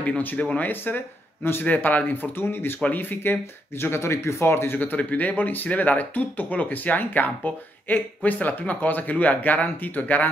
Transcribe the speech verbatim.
non ci devono essere, non si deve parlare di infortuni, di squalifiche, di giocatori più forti, di giocatori più deboli, si deve dare tutto quello che si ha in campo e questa è la prima cosa che lui ha garantito e garantito